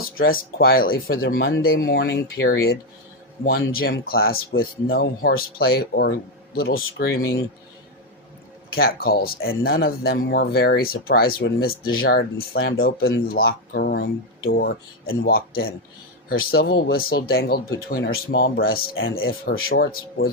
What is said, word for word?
dress quietly for their Monday morning period one gym class with no horseplay or little screaming catcalls, and none of them were very surprised when Miss Desjardins slammed open the locker room door and walked in. Her silver whistle dangled between her small breasts, and if her shorts were